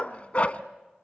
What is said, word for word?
(no speech)